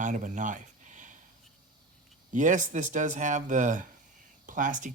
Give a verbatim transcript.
out of a knife. Yes, this does have the plastic